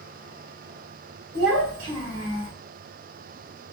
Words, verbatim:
Your turn.